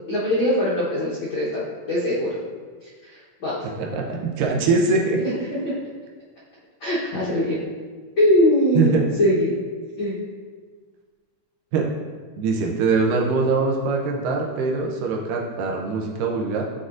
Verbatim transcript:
La mayoría fueron hombres en los que entrevistaron, de seguro. Vamos. Cállese. A lo bien. Sigue. Dice, tener unas buenas voz para cantar, pero solo cantar música vulgar